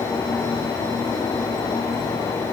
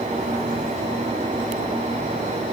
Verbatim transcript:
(no speech)